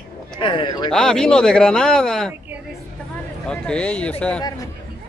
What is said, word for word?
Ah, vino de Granada. Ok, o sea,